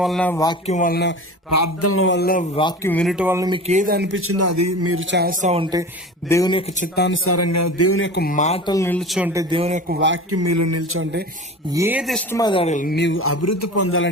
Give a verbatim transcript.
వలన, వాక్యం వలన, ప్రార్థనల వల్ల, వాక్యం వినటం వలన మీకు ఏది అనిపించిందో అది మీరు చేస్తా ఉంటే, దేవుని యొక్క చిత్తానుసారంగా దేవుని యొక్క మాటలు నిల్చుంటే, దేవుని యొక్క వాక్యం మీలో నిల్చుంటే, ఏది ఇష్టమో అది అడగాలి. నీవు అభివృద్ధి పొందాలంటే